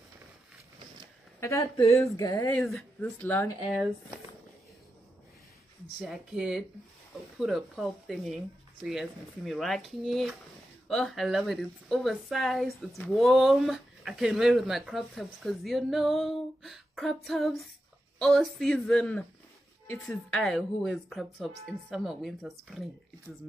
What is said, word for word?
I got this, guys, this long ass jacket. I'll put a pulp thingy so you guys can see me rocking it. Oh, I love it. It's oversized, it's warm. I can wear it with my crop tops because you know crop tops all season. It is I who wears crop tops in summer, winter, spring. It is me.